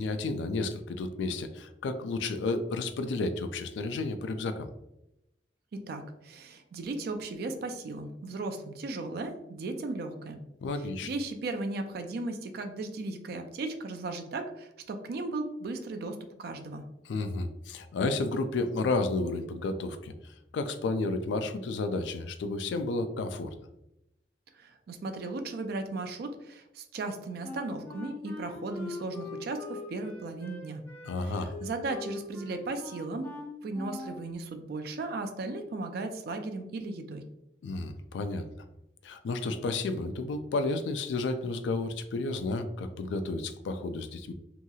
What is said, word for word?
Не один, а несколько идут вместе. Как лучше э, распределять общее снаряжение по рюкзакам? Итак, делите общий вес по силам. Взрослым тяжелое, детям легкое. Логично. Вещи первой необходимости, как дождевик и аптечка, разложить так, чтобы к ним был быстрый доступ у каждого. Мгм. А если в группе разный уровень подготовки, как спланировать маршрут и задачи, чтобы всем было комфортно? Но смотри, лучше выбирать маршрут с частыми остановками и проходами сложных участков в первой половине дня. Ага, Задачи распределяй по силам, выносливые несут больше, а остальные помогают с лагерем или едой. м, понятно. Ну что ж, спасибо. Это был полезный и содержательный разговор. Теперь я знаю, как подготовиться к походу с детьми.